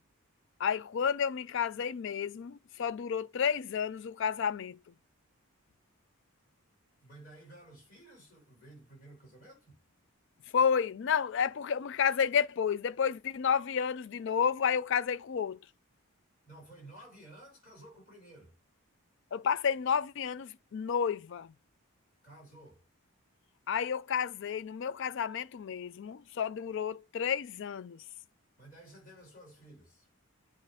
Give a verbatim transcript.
Aí, quando eu me casei mesmo, só durou três anos o casamento. Mas daí vieram os filhos? Veio do primeiro casamento? Foi. Não, é porque eu me casei depois. Depois de nove anos de novo, aí eu casei com o outro. Não, foi nove anos, casou com o primeiro. Eu passei nove anos noiva. Casou. Aí eu casei, no meu casamento mesmo, só durou três anos. Mas daí você teve as suas filhas?